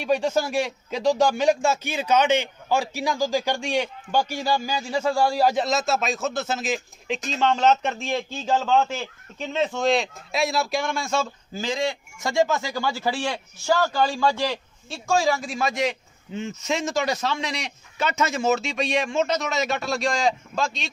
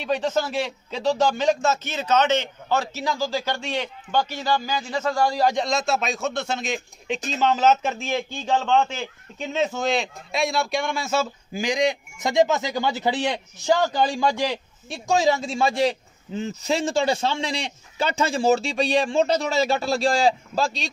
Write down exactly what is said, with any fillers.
भाई दसणगे कि दुध दा मिल्क दा की रिकॉर्ड है और किन्ना दुध कर दी है। बाकी जनाब मैं दी नस्ल दादी अज अल्लाह ता भाई खुद दसणगे ए की मामलात कर दी है, की गलबात है, किनवे सोए। ए जनाब कैमरामैन साहब मेरे सज्जे पासे एक मझ खड़ी है, शाह काली मझ है, इको ही रंग दी मझ है, सिंह तुहाडे सामने ने, काठा च मोड़ती पई है, मोटा थोड़ा जिहा गट लग्या होया है, बाकी